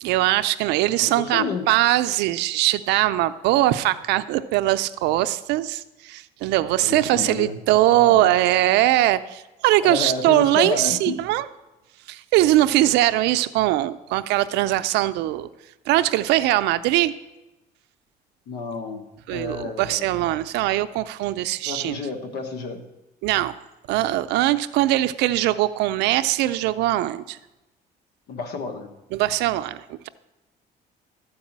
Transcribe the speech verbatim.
Eu acho que não. Eles são Exatamente. capazes de te dar uma boa facada pelas costas, entendeu? Você facilitou, é. Na hora que eu É, estou lá em deixa. cima, eles não fizeram isso com, com aquela transação do. Para onde que ele foi? Real Madrid? Não. Foi o É, Barcelona. Sei lá, eu confundo esses P S G, times. pro P S G. Não. a- Antes, quando ele, que ele jogou com o Messi, ele jogou aonde? No Barcelona. No Barcelona.